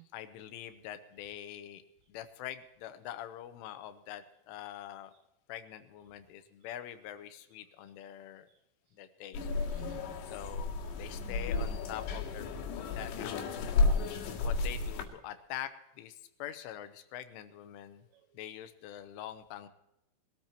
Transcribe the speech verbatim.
I believe that they the frag the, the aroma of that uh, pregnant woman is very very sweet on their their taste. So they stay on top of the roof of that house, and what they do to attack this person or this pregnant woman, they use the long tongue